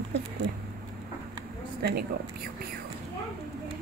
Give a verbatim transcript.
Then you go pew pew.